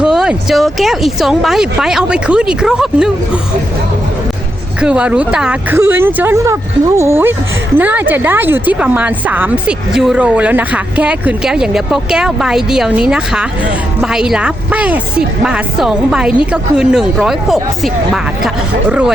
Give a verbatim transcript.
เฮ้ยเจอแก้วอีกสองใบไปเอาไปคืนอีกรอบนึงคือว่ารู้ตาคืนจนแบบโอ้ยน่าจะได้อยู่ที่ประมาณสามสิบยูโรแล้วนะคะแค่คืนแก้วอย่างเดียวเพราะแก้วใบเดียวนี้นะคะใบละแปดสิบบาทสองใบนี่ก็คือหนึ่งร้อยหกสิบบาทค่ะรวย